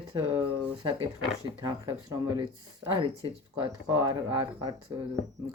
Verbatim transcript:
საკითხებში თანხებს, რომელიც არ იცით, თქვათ, ხო, არ არ ხართ